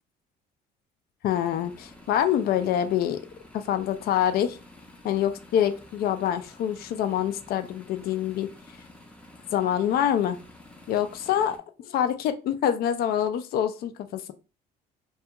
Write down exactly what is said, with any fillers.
Ha. Var mı böyle bir kafanda tarih? Hani yoksa direkt ya ben şu şu zaman isterdim dediğin bir zaman var mı? Yoksa fark etmez ne zaman olursa olsun kafası.